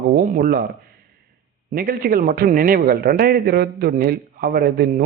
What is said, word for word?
உள்ளார். நிகழ்ச்சிகள் மற்றும் நினைவுகள். ரெண்டாயிரத்தி இருபத்தி ஒன்றில் அவரது